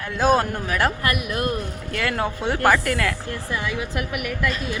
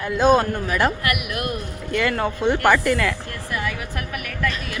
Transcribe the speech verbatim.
Hello ಅನ್ನು madam. Hello. ಏನು full ಪಾರ್ಟಿನೇ? S, ಇವತ್ತು ಸ್ವಲ್ಪ ಲೇಟ್ ಆಯ್ತು.